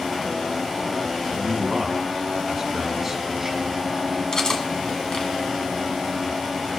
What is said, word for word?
You are as God's portion.